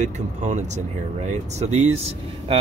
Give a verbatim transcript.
Good components in here, right? So these uh,